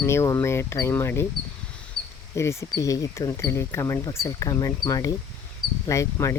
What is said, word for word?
ನೀವು ಒಮ್ಮೆ ಟ್ರೈ ಮಾಡಿ. ಈ ರೆಸಿಪಿ ಹೇಗಿತ್ತು ಅಂಥೇಳಿ ಕಮೆಂಟ್ ಬಾಕ್ಸಲ್ಲಿ ಕಮೆಂಟ್ ಮಾಡಿ, ಲೈಕ್ ಮಾಡಿ.